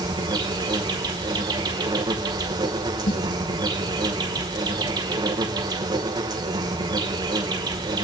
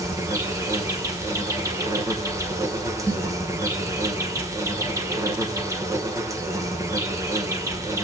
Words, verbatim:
(no speech)